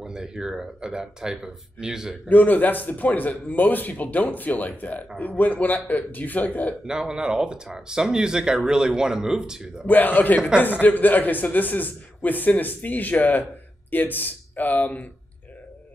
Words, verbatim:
when they hear a, a, that type of music. No, no, that's the point, is that most people don't feel like that. Uh, when when I uh, do you feel like that? No, not all the time. Some music I really want to move to, though. Well, okay, but this is different. Okay, so this is with synesthesia. It's um,